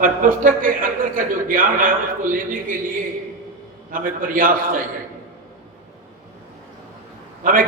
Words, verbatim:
और पुस्तक के अंदर का जो ज्ञान है उसको लेने के लिए हमें प्रयास चाहिए। हमें